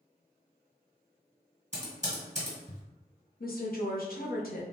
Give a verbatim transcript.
Mister George Treverton.